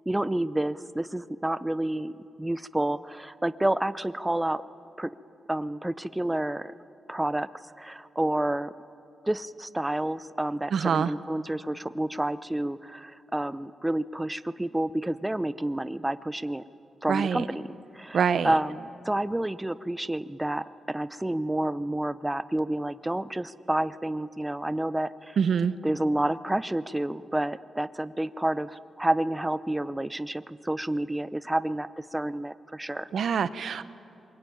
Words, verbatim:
You don't need this. This is not really useful. Like, they'll actually call out per um, particular products or just styles, um, that certain Uh-huh. influencers will tr will try to, um, really push for people because they're making money by pushing it from the Right. company. Right. Um, so I really do appreciate that, and I've seen more and more of that. People being like, "Don't just buy things," you know, I know that Mhm. there's a lot of pressure to, but that's a big part of having a healthier relationship with social media is having that discernment for sure. Yeah.